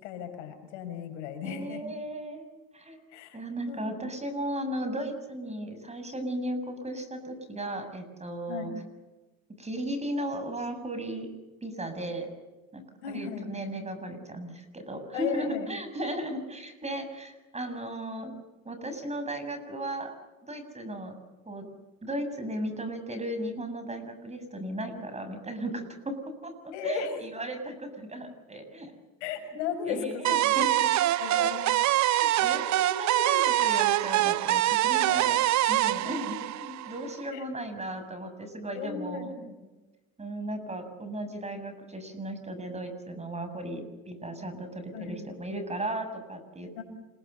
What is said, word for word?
いっかいだから、じゃあね、ぐらいで。えー、いやなんか私もあのドイツに最初に入国した時が、えっと、はい。ギリギリのワーホリビザで、なんかこれ言うとはいはい。年齢がバレちゃうんですけど。はいはいはい。で、あの、私の大学はドイツの、こう、ドイツで認めてる日本の大学リストにないからみたいなことを言われたことがあって、何ですか、それ。あの、いや、そんなひどいこと言われちゃうんだったら自分もね、どうしようもないなと思って、すごい、でも、うん、なんか同じ大学出身の人でドイツのワーホリビザちゃんと取れてる人もいるからとかって言って